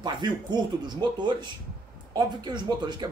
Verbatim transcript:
pavio curto dos motores. Óbvio que os motores quebrados